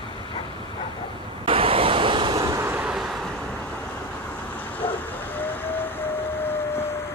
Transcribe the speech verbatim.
(no speech)